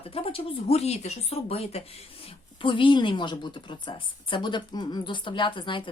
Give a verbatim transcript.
Треба чомусь горіти, щось робити. Повільний може бути процес. Це буде доставляти, знаєте,